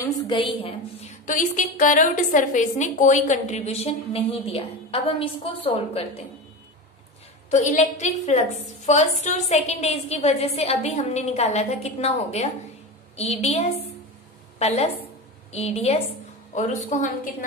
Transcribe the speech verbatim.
गई है तो इसके कर्व्ड सरफेस ने कोई कंट्रीब्यूशन नहीं दिया है। अब हम इसको सोल्व करते हैं। तो इलेक्ट्रिक फ्लक्स फर्स्ट और सेकंड एज की वजह से अभी हमने निकाला था, कितना हो गया ईडीएस प्लस ईडीएस, और उसको हम कितना